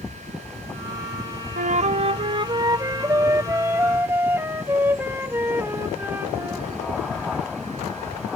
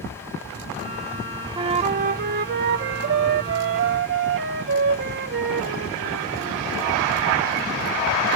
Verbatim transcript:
(no speech)